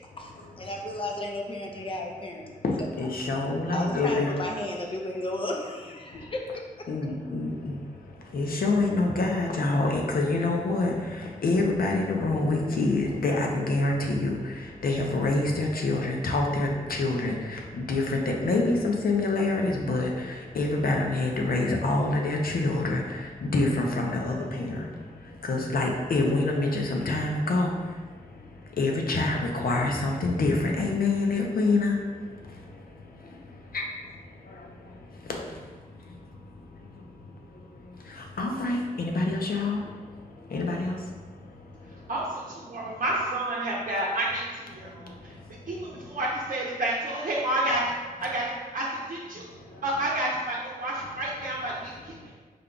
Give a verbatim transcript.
And I realized it ain't no parent till you got a parent. It sure like I was trying to put my hand up, it wouldn't go up. Mm-hmm. It sure ain't no guide, y'all. And cause you know what? Everybody in the room with kids, they, I can guarantee you, they have raised their children, taught their children different things. Maybe some similarities, but everybody had to raise all of their children different from the other parent. Cause like Edwina mentioned some time ago, every child requires something different. Amen, Edwina? All right. Anybody else, y'all? Anybody else? Also, tomorrow, my son have got my eighteen-year-old. Even before I can say anything, I told him, hey, Mom, I got, I got, I said, didn't you? Uh, I got